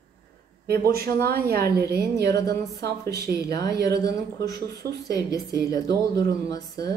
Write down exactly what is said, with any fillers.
Ve boşalan yerlerin Yaradan'ın saf ışığıyla, Yaradan'ın koşulsuz sevgisiyle doldurulması